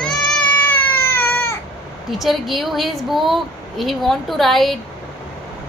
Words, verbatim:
Teacher give his book. He want to write.